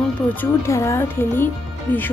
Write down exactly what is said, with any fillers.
প্রচুর ঠেলা ঠেলি ভীষণ